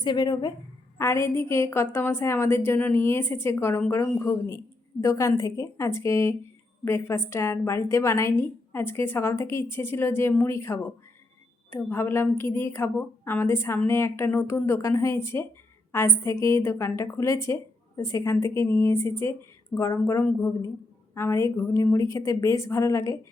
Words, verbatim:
সে বেরোবে। আর এদিকে কর্তামশাই আমাদের জন্য নিয়ে এসেছে গরম গরম ঘুগনি দোকান থেকে। আজকে ব্রেকফাস্টটা আর বাড়িতে বানাইনি, আজকে সকাল থেকে ইচ্ছে ছিল যে মুড়ি খাবো, তো ভাবলাম কী দিয়ে খাবো। আমাদের সামনে একটা নতুন দোকান হয়েছে, আজ থেকে দোকানটা খুলেছে, তো সেখান থেকে নিয়ে এসেছে গরম গরম ঘুগনি। আমার এই ঘুগনি মুড়ি খেতে বেশ ভালো লাগে।